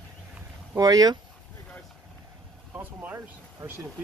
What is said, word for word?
Who are you? Hey guys, Constable Myers, R C M P.